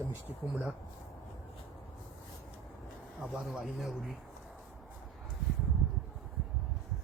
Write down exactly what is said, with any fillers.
মিষ্টি কুমড়া, আবারও আইনা উড়ি।